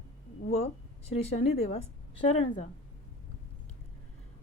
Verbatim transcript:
व श्री शनिदेवास शरण जा.